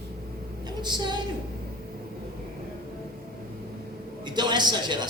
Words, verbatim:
É muito sério. Então essa geração